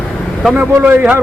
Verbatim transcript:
તમે બોલો એ